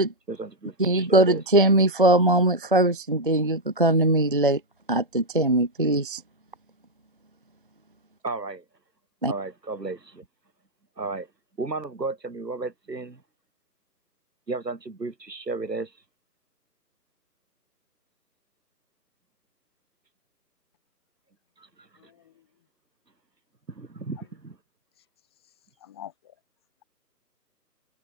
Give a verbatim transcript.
Can you go to Tammy for a moment first, and then you can come to me late after Tammy, please? All right. Thank All right. God bless you. All right. Woman of God, Tammy Robertson, you have something brief to share with us.